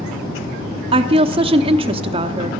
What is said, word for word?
I feel such an interest about her.